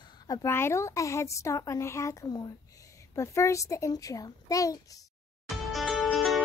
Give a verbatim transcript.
a bridle, a head start on a hackamore. But first, the intro. Thanks!